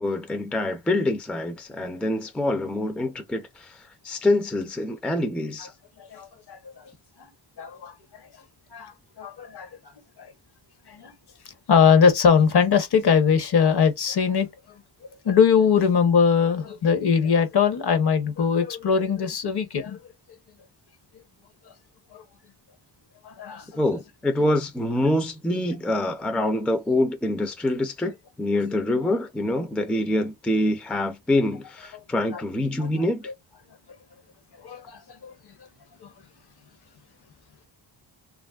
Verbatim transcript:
covered entire building sites, and then smaller, more intricate stencils in alleyways. Uh, that sounds fantastic. I wish uh, I'd seen it. Do you remember the area at all? I might go exploring this weekend. Oh, it was mostly uh, around the old industrial district near the river, you know, the area they have been trying to rejuvenate.